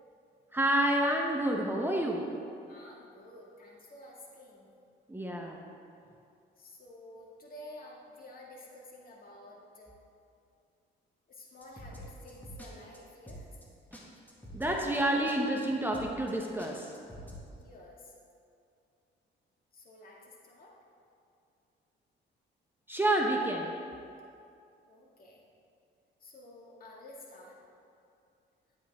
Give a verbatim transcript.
Hi, I'm good. How are you? I'm good. Thanks for asking. Yeah. So today uh, we are discussing about uh, small habits change the life. Yes. That's really interesting topic to discuss. Yes. So let's start. Sure, we can. Okay. So I will start.